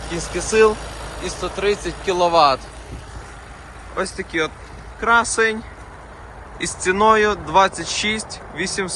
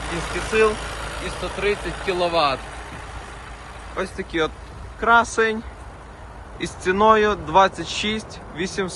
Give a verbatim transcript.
кінських сил і сто тридцять кіловат. Ось такий от красень із ціною двадцять шість тисяч вісімсот.